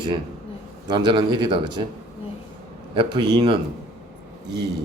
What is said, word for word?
그치? 네. 남자는 일이다 그치? 네. 에프 이는 이